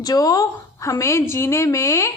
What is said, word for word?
जो हमें जीने में